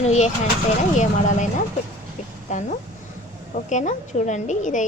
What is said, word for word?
నేను ఏ హ్యాండ్స్ అయినా ఏ మోడల్ అయినా పెడతాను. ఓకేనా, చూడండి ఇది